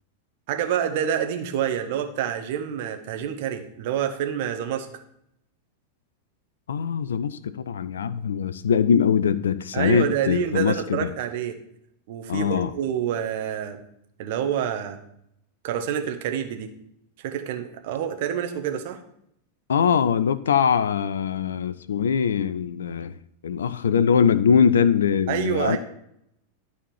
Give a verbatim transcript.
حاجه بقى، ده ده قديم شويه، اللي هو بتاع جيم بتاع جيم كاري، اللي هو فيلم ذا ماسك. اه ذا ماسك طبعا يا عم، بس ده قديم قوي، ده ده ايوه ده التسعينات قديم، ذا ده ده انا ماسك اتفرجت ده. عليه. وفي اه برضه آه، اللي هو قراصنة الكاريبي دي، مش فاكر كان اهو تقريبا اسمه كده صح؟ اه اللي هو بتاع آه، اسمه ايه ال- الاخ ده اللي هو المجنون ده اللي ايوه، بيبقى.